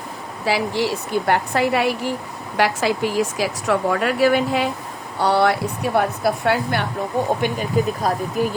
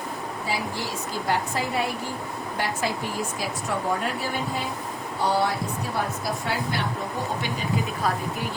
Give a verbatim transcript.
Then ये इसकी back side आएगी। बैक साइड पे ये इसका एक्स्ट्रा बॉर्डर गिवन है और इसके बाद इसका फ्रंट में आप लोगों को ओपन करके दिखा देती हूँ।